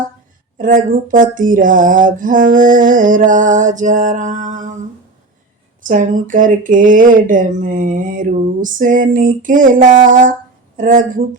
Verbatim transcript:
रघुपति राघव राजा राम। शंकर के डमरू से निकला रघुपति